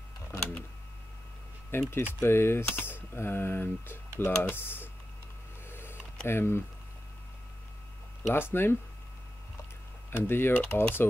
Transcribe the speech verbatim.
an empty space and plus m last name, and here also